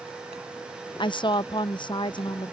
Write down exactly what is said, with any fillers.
I saw upon the sides and on the